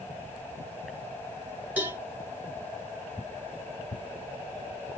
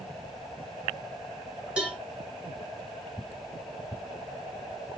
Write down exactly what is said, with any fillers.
(no speech)